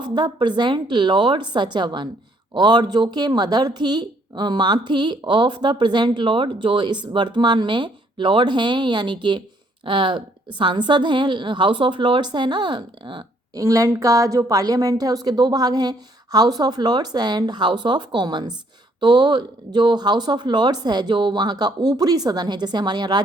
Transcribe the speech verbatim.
The present Lord such a one, और जो कि मदर थी, माँ थी, ऑफ द प्रेजेंट लॉर्ड, जो इस वर्तमान में लॉर्ड हैं यानी कि सांसद हैं, हाउस ऑफ लॉर्ड्स है ना, इंग्लैंड का जो पार्लियामेंट है उसके दो भाग हैं, house of Lords and house of Commons. तो जो हाउस ऑफ लॉर्ड्स है, जो वहाँ का ऊपरी सदन है, जैसे हमारे यहाँ